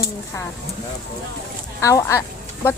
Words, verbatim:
ค่ะเอาอะ